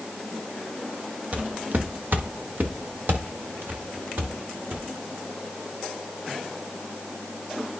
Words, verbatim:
(no speech)